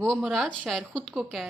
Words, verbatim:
वो मुराद शायर खुद को कह